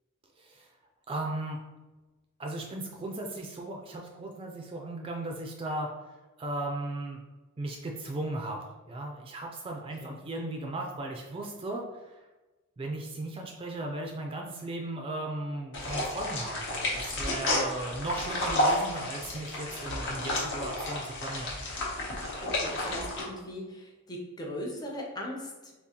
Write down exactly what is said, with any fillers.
Ähm, also, ich bin es grundsätzlich so ich habe es grundsätzlich so angegangen, dass ich da, ähm, mich gezwungen habe, ja? Ich habe es dann einfach Okay. irgendwie gemacht, weil ich wusste, wenn ich sie nicht anspreche, dann werde ich mein ganzes Leben, ähm, keine Freundin haben. Das wäre noch schlimmer gewesen, als mich jetzt in in der Situation zu blamieren. Okay, das heißt irgendwie die größere Angst